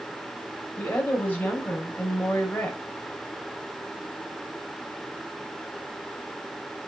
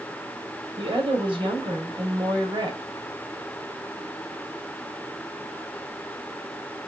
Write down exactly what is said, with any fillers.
The other was younger and more erect.